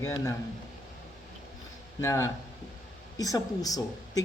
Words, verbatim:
ng na isa puso.